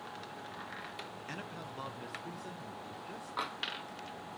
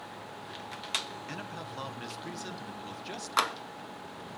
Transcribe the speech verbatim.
Anna Pavlovna's presentiment was just